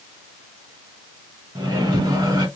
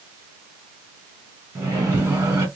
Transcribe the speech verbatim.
(no speech)